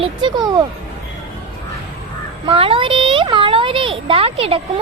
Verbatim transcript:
വിളിച്ചു കൂവും. മാളോരി മാളോരി ഇതാ കിടക്കും